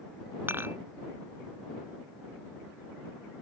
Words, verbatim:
(no speech)